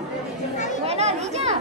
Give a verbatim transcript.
Bueno, Lilla.